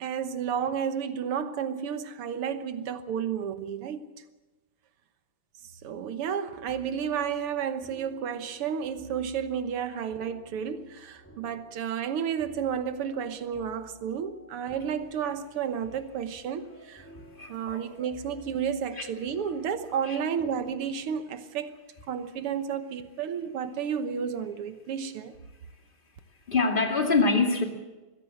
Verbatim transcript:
as long as we do not confuse highlight with the whole movie, right? So yeah, I believe I have answered your question. Is social media highlight reel? But uh, anyway, that's a wonderful question you asked me. I'd like to ask you another question. Uh, it makes me curious actually. Does online validation affect confidence of people? What are your views on it? Please share. Yeah, that was a nice reply.